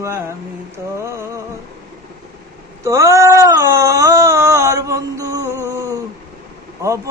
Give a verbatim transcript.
আমি তোর তোর বন্ধু।